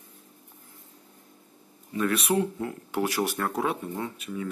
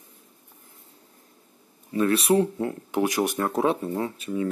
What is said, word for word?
на весу. Ну, получилось неаккуратно, но тем не менее.